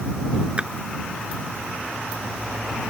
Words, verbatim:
(no speech)